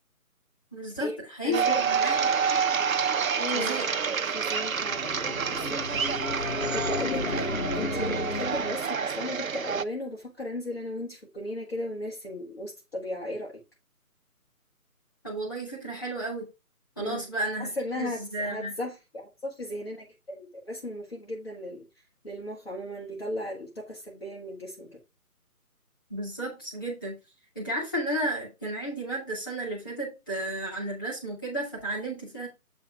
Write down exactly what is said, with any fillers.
بالضبط، هيفرق معاه. إيه؟ وزي في زي حاجة أنا في الصيف كنت باقول لِك أنتِ اللي بتحبي الرسم أصل أنا جِبت ألوان وبافكر أنزل أنا وأنتِ في الجنينة كده ونرسم وسط الطبيعة، إيه رأيِك؟ طب والله فكرة حلوة أوي، إمم، خلاص بقى أنا حاسة إنها هاجهز هتص هتصفّي هتصفّي ذهننا جدًا، الرسم مفيد جدًا لل للمخ عمومًا، بيطلّع الطاقة السلبية من الجسم كده. بالضبط جدًا. أنتِ عارفة إن أنا كان عندي مادة السنة اللي فاتت آه، عن الرسم وكده، فاتعلمت فيها